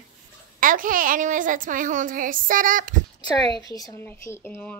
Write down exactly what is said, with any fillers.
Okay, anyways, that's my whole entire setup. Sorry if you saw my feet in the lawn.